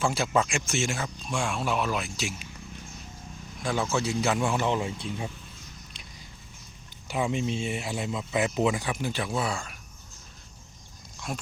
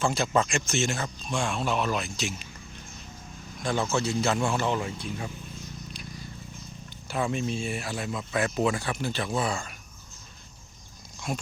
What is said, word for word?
ฟังจากปาก เอฟ ซี นะครับว่าของเราอร่อยจริงแล้วเราก็ยืนยันว่าของเราอร่อยจริงครับถ้าไม่มีอะไรมาแปรปรวนนะครับเนื่องจากว่า